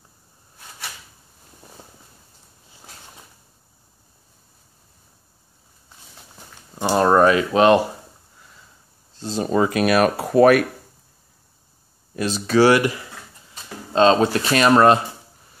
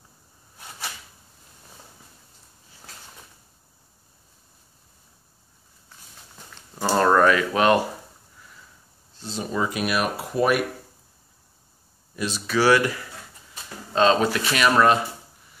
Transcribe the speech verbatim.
Alright, well, this isn't working out quite as good uh, with the camera.